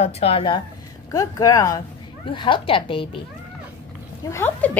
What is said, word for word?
Tala. Good girl. You helped that baby. You helped the baby.